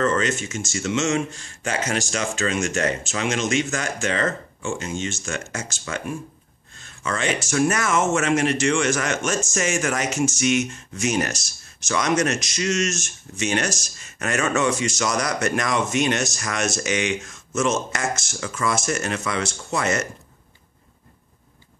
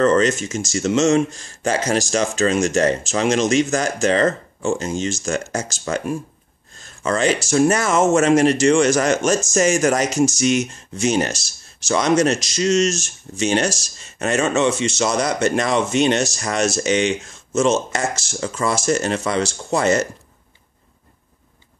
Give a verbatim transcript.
or if you can see the moon, that kind of stuff during the day. So I'm going to leave that there. Oh, and use the X button. All right, so now what I'm going to do is, I, let's say that I can see Venus. So I'm going to choose Venus, and I don't know if you saw that, but now Venus has a little X across it, and if I was quiet,